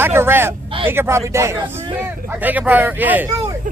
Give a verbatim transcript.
I can rap. He can probably dance. They can probably, yeah.